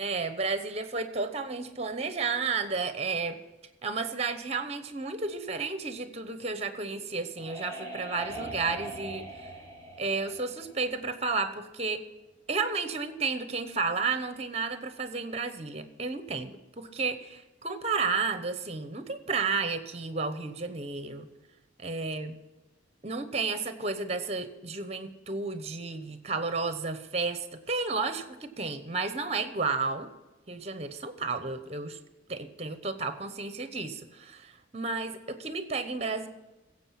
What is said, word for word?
É, Brasília foi totalmente planejada. É, é uma cidade realmente muito diferente de tudo que eu já conheci, assim. Eu já fui para vários lugares e é, eu sou suspeita para falar, porque realmente eu entendo quem fala, ah, não tem nada para fazer em Brasília. Eu entendo, porque comparado, assim, não tem praia aqui igual Rio de Janeiro. Não tem essa coisa dessa juventude calorosa, festa. Tem, lógico que tem, mas não é igual Rio de Janeiro e São Paulo. Eu, eu te- tenho total consciência disso. Mas o que me pega em Brasília.